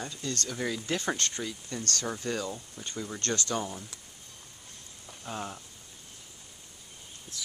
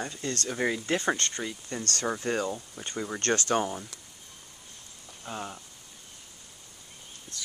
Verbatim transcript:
Is a very different street than Serville, which we were just on. Uh,